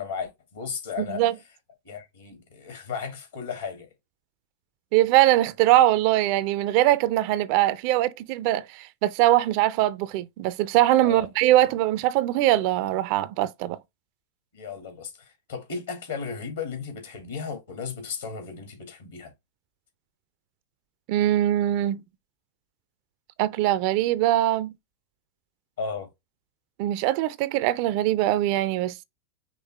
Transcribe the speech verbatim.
أنا معاك بص أنا بالظبط. يعني معاك في كل حاجة. هي فعلا اختراع والله، يعني من غيرها كنا هنبقى في اوقات كتير ب... بتسوح مش عارفه اطبخ ايه. بس بصراحه انا لما اه في اي وقت ببقى مش عارفه اطبخ ايه، يلا اروح على باستا بقى. يلا بس. طب ايه الأكلة الغريبة اللي انت بتحبيها والناس بتستغرب ان انت بتحبيها؟ امم اكله غريبه، اه مش قادره افتكر اكله غريبه قوي يعني. بس